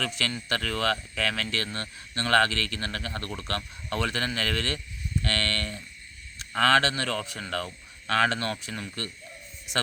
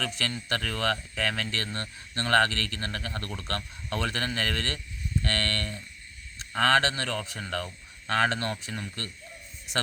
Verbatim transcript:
Subscription ഇത്ര രൂപ payment എന്ന് നിങ്ങൾ ആഗ്രഹിക്കുന്നുണ്ടെങ്കിൽ അത് കൊടുക്കാം. അതുപോലെ തന്നെ നിലവിൽ ആഡ് എന്നൊരു ഓപ്ഷൻ ഉണ്ടാവും. ആഡ് എന്ന ഓപ്ഷൻ നമുക്ക്